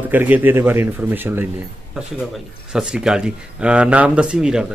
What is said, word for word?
करिए ते इहदे बारे इन्फॉर्मेशन लैने। सत श्री अकाल भाई। सत श्री अकाल जी। नाम दसी वीर आपदा।